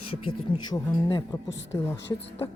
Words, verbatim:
Щоб я тут нічого не пропустила. Що це таке?